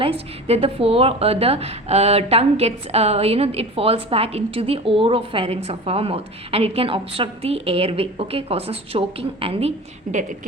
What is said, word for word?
that the for uh, the uh, tongue gets uh, you know it falls back into the oropharynx of our mouth, and it can obstruct the airway, okay, causes choking and the death. It can